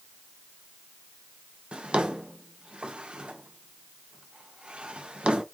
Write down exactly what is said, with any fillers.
(no speech)